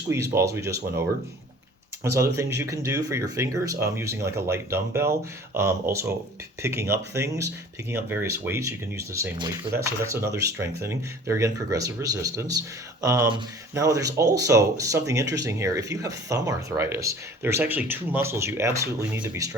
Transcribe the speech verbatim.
squeeze balls we just went over. There's other things you can do for your fingers, um, using like a light dumbbell, um, also p picking up things, picking up various weights. You can use the same weight for that, so that's another strengthening. There again, progressive resistance. Um, now there's also something interesting here. If you have thumb arthritis, there's actually two muscles you absolutely need to be strengthening.